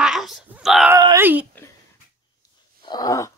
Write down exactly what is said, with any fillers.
Ass fight! Ugh.